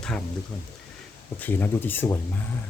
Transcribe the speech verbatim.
ทำทุกคนโอเคนะดูที่สวยมาก